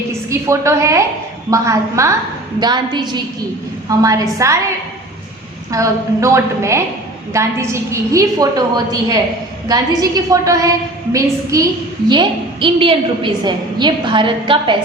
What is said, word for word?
किसकी फोटो है? महात्मा गांधी जी की। हमारे सारे नोट में गांधी जी की ही फोटो होती है। गांधी जी की फोटो है मीन्स कि ये इंडियन रुपीस है, ये भारत का पैसा